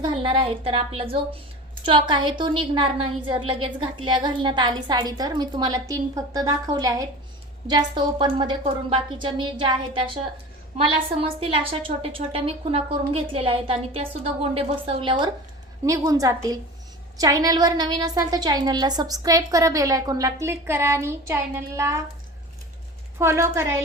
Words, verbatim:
घालणार आहे तर आपला जो चॉक आहे तो निघणार नाही जर लगेच घातल्या घालण्यात आली साडी तर. मी तुम्हाला तीन फक्त दाखवले आहेत, जास्त ओपन मध्ये करून. बाकीच्या मी ज्या आहेत अशा मला समजतील अशा छोट्या छोट्या मी खुणा करून घेतलेल्या आहेत आणि त्या सुद्धा गोंडे बसवल्यावर निघून जातील. चॅनलवर नवीन असाल तर चॅनलला सबस्क्राईब करा, बेल आयकॉनला क्लिक करा आणि चॅनलला फॉलो करायला